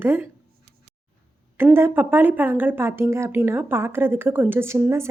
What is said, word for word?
இந்த பப்பாளி பழங்கள் பார்த்தீங்க அப்படின்னா பார்க்குறதுக்கு கொஞ்சம் சின்ன